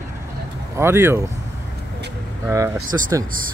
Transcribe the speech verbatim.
audio uh, assistance.